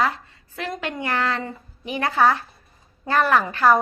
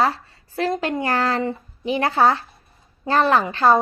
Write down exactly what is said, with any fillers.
ซึ่งเป็นงานนี้นะคะงานหลังเทา